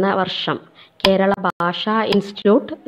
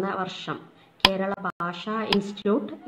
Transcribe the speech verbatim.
വർഷം കേരള ഭാഷാ ഇൻസ്റ്റിറ്റ്യൂട്ട്